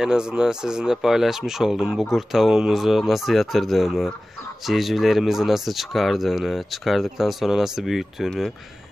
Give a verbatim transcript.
En azından sizinle paylaşmış oldum. Bulgur tavuğumuzu nasıl yatırdığımı, civcivlerimizi nasıl çıkardığını, çıkardıktan sonra nasıl büyüttüğünü